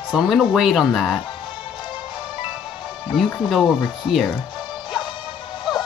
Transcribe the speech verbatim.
So I'm gonna wait on that. You can go over here.